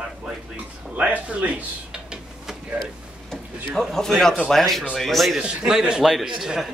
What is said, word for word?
Blake leads. Last release. Got it. Hopefully not the last release. Latest. Latest. Latest.